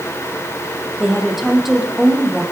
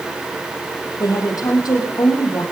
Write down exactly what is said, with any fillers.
They had attempted only one